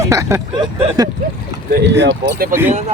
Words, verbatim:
Dahil po, pag